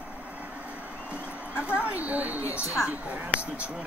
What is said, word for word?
I probably won't get top.